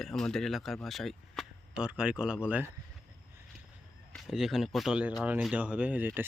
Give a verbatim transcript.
আমাদের এলাকার ভাষায় তরকারি কলা বলে। এই যে এখানে পটলের আড়ানি দেওয়া হবে, এই যে এটা